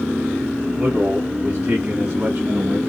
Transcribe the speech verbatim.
Woodall was taking as much movement